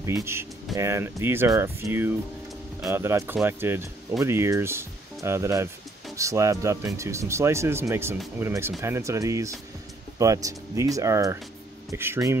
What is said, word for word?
beach, and these are a few uh, that I've collected over the years uh, that I've slabbed up into some slices. Make some, I'm going to make some pendants out of these, but these are extreme